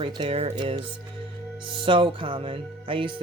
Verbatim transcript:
right there is so common. I used to